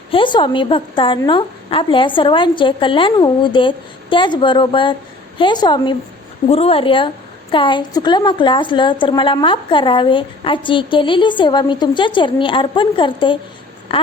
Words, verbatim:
हे स्वामी भक्तांनो, आपल्या सर्वांचे कल्याण होऊ देत. त्याचबरोबर हे स्वामी गुरुवर्य, काय चुकलं मकलं असलं तर मला माफ करावे. आजची केलेली सेवा मी तुमच्या चरणी अर्पण करते.